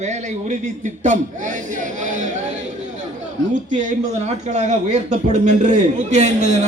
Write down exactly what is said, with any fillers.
வேலை உறுதி திட்டம் நூத்தி ஐம்பது நாட்களாக உயர்த்தப்படும் என்று நூத்தி ஐம்பது